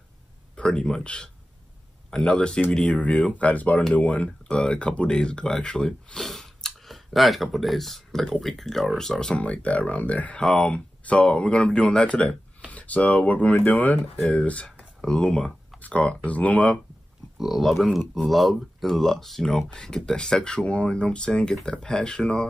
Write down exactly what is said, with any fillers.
pretty much. Another C B D review. I just bought a new one uh, a couple days ago, actually. Not a couple days, like a week ago or so, something like that around there. Um, so we're gonna be doing that today. So what we're gonna be doing is Luma. It's called it's Luma Love and Love and Lust. You know, get that sexual on. You know what I'm saying? Get that passion on.